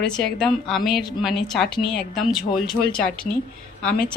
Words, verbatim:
করেছি একদম আমের মানে চাটনি, একদম ঝোল ঝোল চাটনি, আমের